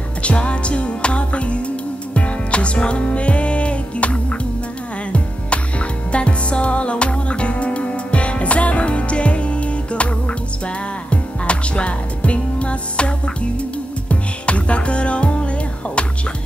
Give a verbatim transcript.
I try too hard for you, just wanna make you mine. That's all I wanna do. As every day goes by, I try to think myself with you. If I could only hold you